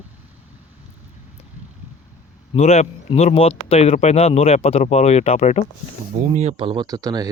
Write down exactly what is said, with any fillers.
ನೂರ ನೂರ ಮೂವತ್ತೈದು ರೂಪಾಯಿಂದ ನೂರ ಎಪ್ಪತ್ತು ರೂಪಾಯಿ ಈ ಟಾಪ್ ರೇಟು. ಭೂಮಿಯ ಫಲವತ್ತತೆನ